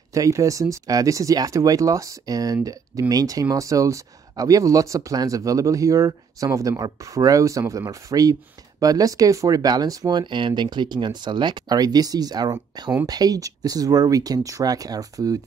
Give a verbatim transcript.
thirty percent. Uh, this is the after weight loss and the maintain muscles. Uh, we have lots of plans available here. Some of them are pro, some of them are free. But let's go for the balanced one and then clicking on select. All right, this is our home page. This is where we can track our food